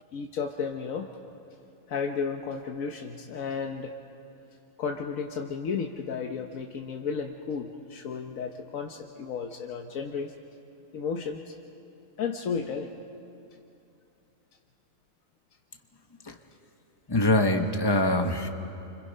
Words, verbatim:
each of them, you know, having their own contributions and contributing something unique to the idea of making a villain cool, showing that the concept evolves around genres, emotions, and storytelling. Right. Uh,